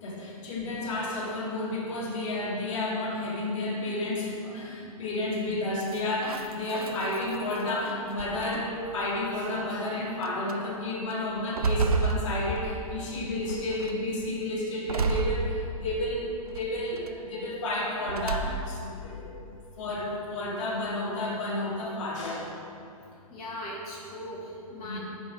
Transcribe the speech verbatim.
Yes, children are suffer more because they are they are not having their parents parents with us. They are they are fighting for the mother, fighting for the mother and father. मतलब कि one of the case is one sided. She will stay with me, she will stay with me. They will they will they will they will fight for the for for the one of the one of the father. Yeah, it's true. Man,